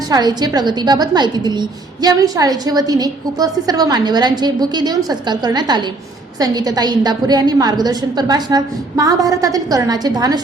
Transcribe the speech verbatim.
शाळेच्या प्रगतीबाबत माहिती दिली। यावेळी शाळेच्या वतीने उपस्थित सर्व मान्यवरांचे बुके देऊन सत्कार करण्यात आले। संगीताताई इंदापुरे यांनी मार्गदर्शनपर भाषणात महाभारतातील कर्णाचे दान